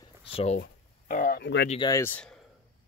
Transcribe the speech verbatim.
So uh, I'm glad you guys